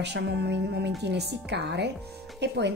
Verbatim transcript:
Lasciamo un momentino essiccare e poi